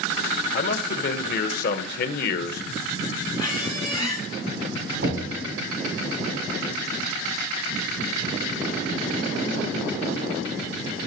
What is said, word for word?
I must have been here some ten years.